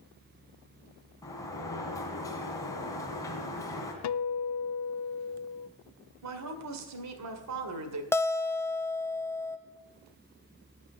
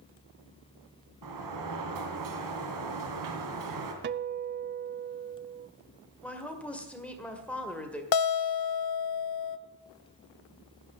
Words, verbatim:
My hope was to meet my father, the...